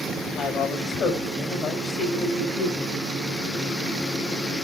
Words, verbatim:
I've already spoken to him about receiving a new